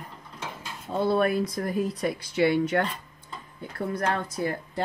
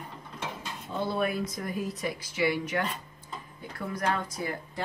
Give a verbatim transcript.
all the way into the heat exchanger. It comes out here